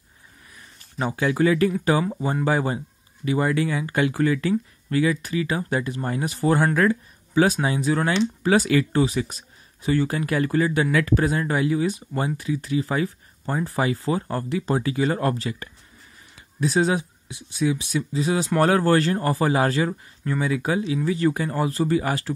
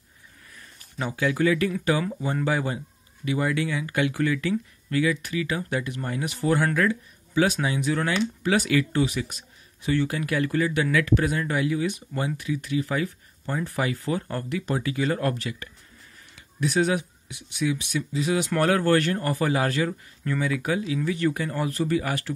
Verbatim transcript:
Now calculating term one by one, dividing and calculating, we get three terms, that is minus four hundred plus nine hundred nine plus eight hundred twenty-six. So you can calculate the net present value is one three three five point five four of the particular object. This is a this is a smaller version of a larger numerical in which you can also be asked to